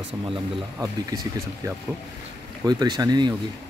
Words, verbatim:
अल्हम्दुलिल्लाह अब भी किसी किस्म की आपको कोई परेशानी नहीं होगी।